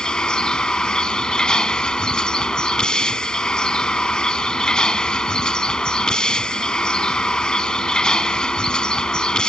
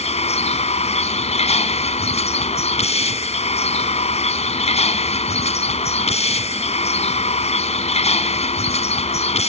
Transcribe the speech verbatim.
(no speech)